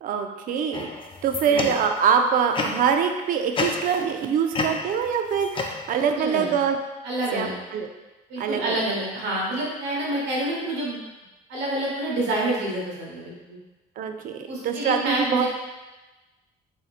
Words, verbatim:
Okay. तो फिर अ, आप अ, हर एक पे एक ही स्क्रब यूज़ करते हो या फिर अलग-अलग नहीं, जैसे आप अलग-अलग, अल बिल्कुल अलग-अलग? अलग-अलग। हाँ, मतलब क्या है ना, मैं कह रही हूँ ना कि मुझे अलग-अलग ना डिज़ाइनर चीज़ें पसंद है बिल्कुल। ओके, तो उसके लिए स्ट्रगल मैं भी बहुत मुझे